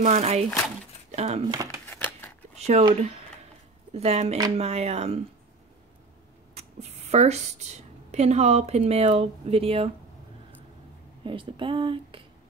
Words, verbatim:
I um, showed them in my um, first pin haul, pin mail video. There's the back.